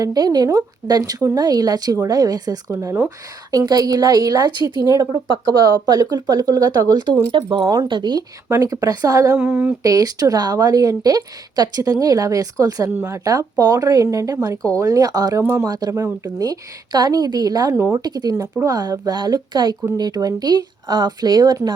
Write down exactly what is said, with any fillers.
అంటే నేను దంచుకున్న ఇలాచీ కూడా వేసేసుకున్నాను. ఇంకా ఇలా ఇలాచీ తినేటప్పుడు పక్క పలుకులు పలుకులుగా తగులుతూ ఉంటే బాగుంటుంది. మనకి ప్రసాదం టేస్ట్ రావాలి అంటే ఖచ్చితంగా ఇలా వేసుకోవాల్సి అనమాట. పౌడర్ ఏంటంటే మనకి ఓన్లీ అరోమా మాత్రమే ఉంటుంది, కానీ ఇది ఇలా నోటికి తిన్నప్పుడు ఆ యాలుక్కాయకు ఉండేటువంటి ఆ ఫ్లేవర్